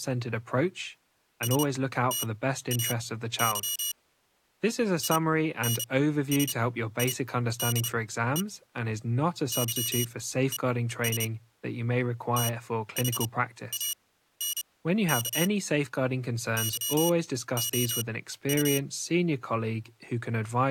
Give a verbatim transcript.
centered approach and always look out for the best interests of the child. This is a summary and overview to help your basic understanding for exams and is not a substitute for safeguarding training that you may require for clinical practice. When you have any safeguarding concerns, always discuss these with an experienced senior colleague who can advise